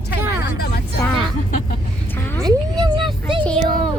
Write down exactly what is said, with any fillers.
차이 많이 난다 맞죠? 자, 자 안녕하세요.